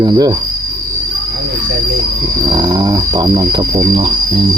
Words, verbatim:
เด้ออ่าตามนั้นครับผมเนาะ